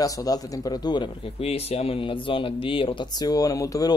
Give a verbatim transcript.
ad alte temperature, perché qui siamo in una zona di rotazione molto veloce.